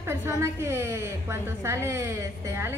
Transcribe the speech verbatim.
Persona que cuando sale este Alex